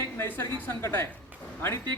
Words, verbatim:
एक नैसर्गिक संकट आहे आणि ते